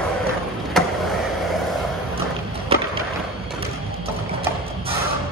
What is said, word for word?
(no speech)